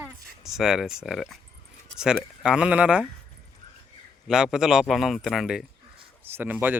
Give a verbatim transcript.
సరే సరే సరే అన్నం తినారా? లేకపోతే లోపల అన్నం తినండి. సరే నేను బాగా